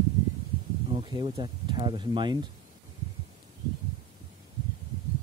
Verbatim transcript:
Okay, with that target in mind,